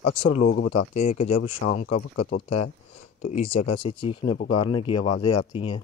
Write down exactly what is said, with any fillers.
अक्सर लोग बताते हैं कि जब शाम का वक़्त होता है तो इस जगह से चीखने पुकारने की आवाज़ें आती हैं